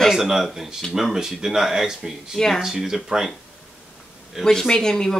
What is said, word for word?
That's hey. another thing. She remember she did not ask me. She yeah. Did, she did a prank. It Which was, made him even